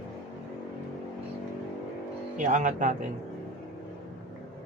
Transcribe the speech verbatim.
Iaangat natin.